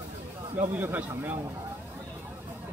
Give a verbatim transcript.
要不就开强亮了。